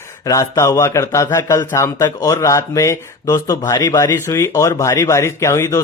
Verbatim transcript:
रास्ता हुआ करता था। कल शाम तक और रात में दोस्तों भारी बारिश हुई और भारी बारिश क्या हुई दोस्तों